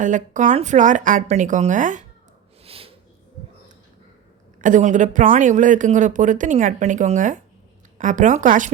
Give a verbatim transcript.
அதில் cornflour add பண்ணிக்கோங்க. அது உங்களுக்கு ப்ரான் எவ்வளோ இருக்குங்கிற பொறுத்து நீங்கள் ஆட் பண்ணிக்கோங்க. அப்புறம் காஷ்மீர்